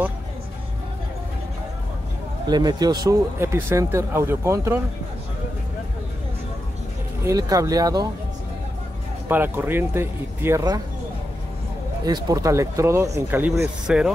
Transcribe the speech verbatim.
Le metió su Epicenter Audio Control, el cableado para corriente y tierra es portaelectrodo en calibre cero.